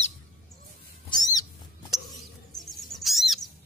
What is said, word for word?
(no speech)